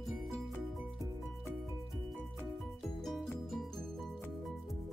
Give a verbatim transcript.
(no speech)